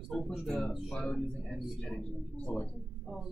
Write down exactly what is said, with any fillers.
Open the file using any editor.